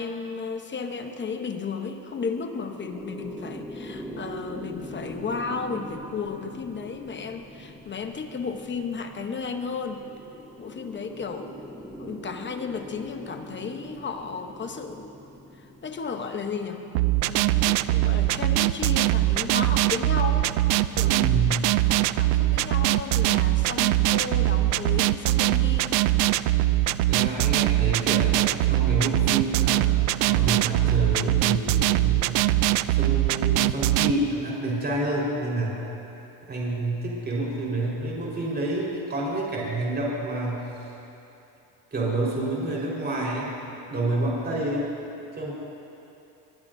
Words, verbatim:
Em, ơ, xem em thấy bình thường ấy, không đến mức mà mình mình phải, ờ, mình phải wow, mình phải cuồng cái phim đấy, mà em mà em thích cái bộ phim Hạ cánh nơi anh hơn. Bộ phim đấy, kiểu, cả hai nhân vật chính em cảm thấy họ có sự, nói chung là, gọi là gì nhỉ? Gọi là chemistry, cảm thấy nó hợp với nhau ấy, kiểu, hợp với nhau thì là Song Hye Kyo đóng với Song Joong Ki. Em đã nghe thấy kể trong cái bộ phim Một Mặt Trời thì Song Joong Ki đã đẹp trai hơn, nên là anh thích cái bộ phim đấy. Cái bộ phim đấy có những cái cảnh hành động mà kiểu đấu súng với người nước ngoài ấy, đấu với bọn Tây ấy, trông